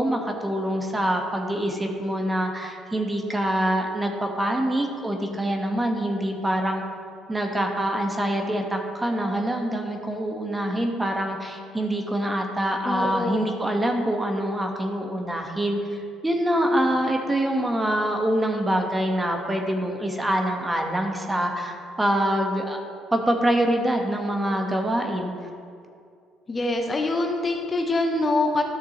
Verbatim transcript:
makatulong sa pag-iisip mo na hindi ka nagpa-panic o di kaya naman hindi parang nagkaka-anxiety attack ka na, "Hala, ang dami kong uunahin, parang hindi ko na ata, ah, hindi ko Oo. alam kung ano ang aking uunahin." Yun na, ah, ito yung mga unang bagay na puwede mong isaalang-alang sa pag pagpaprayoridad ng mga gawain. Yes, ayun, thank you diyan 'no, kat